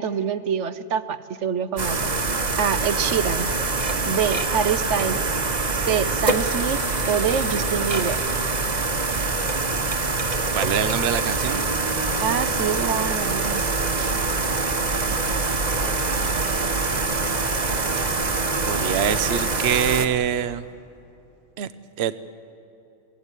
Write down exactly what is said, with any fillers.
dos mil veintidós. Está fácil, se volvió famoso. A. Ed Sheeran. B. Harry Styles. C. Sam Smith. O D. Justin Bieber. ¿Cuál era el nombre de la canción? Ah, sí, la... Podría decir que... Ed, Ed.